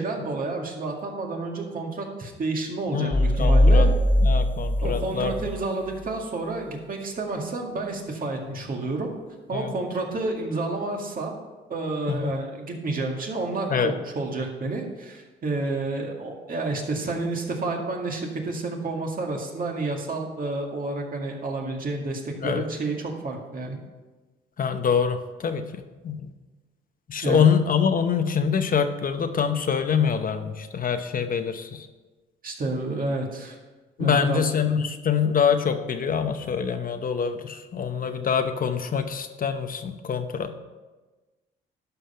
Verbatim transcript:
Dolayı abi şimdi atanmadan önce kontrat değişimi olacak büyük ihtimalle. O kontratı imzaladıktan sonra gitmek istemezsem ben istifa etmiş oluyorum. Ama evet. kontratı imzalamazsa e, yani gitmeyeceğim için onlar evet. kovmuş olacak beni. E, yani işte senin istifa etmenle şirketin seni kovması arasında hani yasal e, olarak hani alabileceğin desteklerin evet. şeyi çok farklı yani. Ha, doğru tabii ki. İşte evet. onun, ama onun için de şartları da tam söylemiyorlar mı işte her şey belirsiz. İşte evet. Bence ben senin üstün daha çok biliyor ama söylemiyor da olabilir. Onunla bir daha bir konuşmak ister misin kontrat?